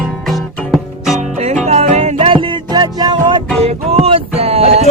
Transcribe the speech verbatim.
Venga, venga, listo, chavo, te gusta.